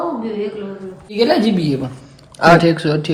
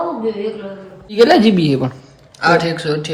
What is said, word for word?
કેટલા જીબી છે પણ આઠ એકસો અઠ્યાવીસ